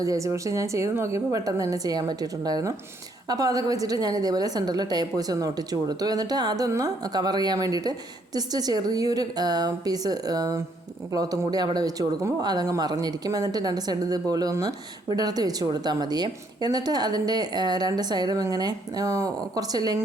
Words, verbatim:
വിചാരിച്ചു. പക്ഷേ ഞാൻ ചെയ്ത് നോക്കിയപ്പോൾ പെട്ടെന്ന് തന്നെ ചെയ്യാൻ പറ്റിയിട്ടുണ്ടായിരുന്നു. അപ്പോൾ അതൊക്കെ വെച്ചിട്ട് ഞാൻ ഇതേപോലെ സെൻറ്ററിൽ ടേപ്പ് വെച്ച് ഒന്ന് ഒട്ടിച്ചു കൊടുത്തു. എന്നിട്ട് അതൊന്ന് കവർ ചെയ്യാൻ വേണ്ടിയിട്ട് ജസ്റ്റ് ചെറിയൊരു പീസ് ക്ലോത്തും കൂടി അവിടെ വെച്ച് കൊടുക്കുമ്പോൾ അതങ്ങ് മറിഞ്ഞിരിക്കും. എന്നിട്ട് രണ്ട് സൈഡ് ഇതുപോലെ ഒന്ന് വിടർത്തി വെച്ച് കൊടുത്താൽ മതിയേ. എന്നിട്ട് അതിൻ്റെ രണ്ട് സൈഡും ഇങ്ങനെ കുറച്ച് ലെങ്